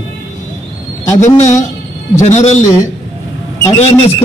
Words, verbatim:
ಅದನ್ನ ಜನರಲ್ಲಿ ಅವೇರ್ನೆಸ್